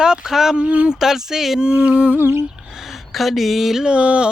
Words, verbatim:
รับคำตัดสินคดีล้อ